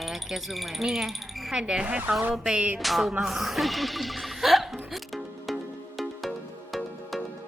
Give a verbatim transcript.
แกซูมมานี่ไงให้เดี๋ยวให้เขาไปซูมเอา